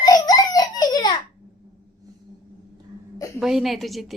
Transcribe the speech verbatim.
बहीण आहे तुझी ती.